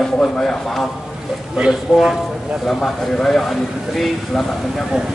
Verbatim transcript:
Mohon maaf, maaf pada semua. Selamat Hari Raya Idul Fitri, selamat menyambung